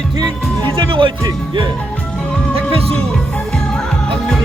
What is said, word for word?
화이팅! 이재명 화이팅! 예. 핵폐수